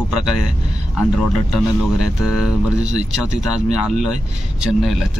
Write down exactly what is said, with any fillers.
प्रकारे under water tunnel वगैरे. तर बरेच दिवस इच्छा होती, तर आज मी आलेलो आहे चेन्नईला.